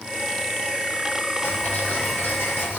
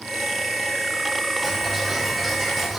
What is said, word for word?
(no speech)